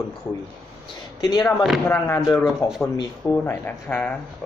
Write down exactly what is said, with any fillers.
คนคุยทีนี้เรามาดูพลังงานโดยรวมของคนมีคู่หน่อยนะคะ